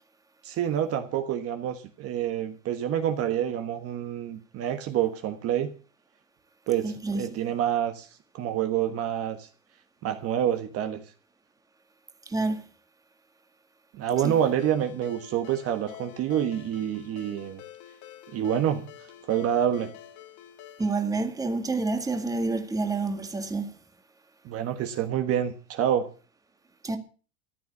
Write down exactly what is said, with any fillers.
Sí, no, tampoco, digamos, eh, pues yo me compraría, digamos, un, una Xbox o un Play, El pues eh, Play- tiene más, como juegos más, más nuevos y tales. Claro, Ah, bueno, sí. Valeria, me, me gustó pues hablar contigo y, y, y, y bueno, fue agradable. Igualmente, muchas gracias, fue divertida la conversación. Bueno, que estés muy bien, chao. Chao.